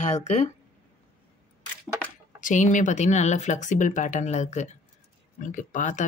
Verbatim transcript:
அதுக்கு செயினுமே பார்த்தீங்கன்னா நல்லா ஃப்ளெக்சிபிள் பேட்டர்னில் இருக்குது. உங்களுக்கு பார்த்தா